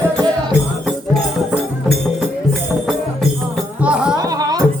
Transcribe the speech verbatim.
ఆహా